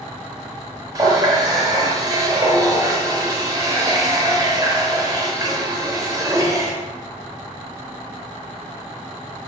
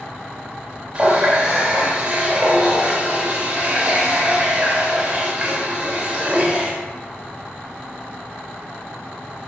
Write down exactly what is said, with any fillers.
(no speech)